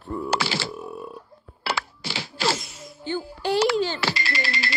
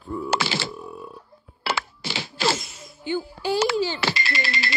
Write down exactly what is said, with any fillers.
You ate it, Finger.